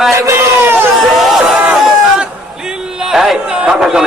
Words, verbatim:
এই কথা শোনেন।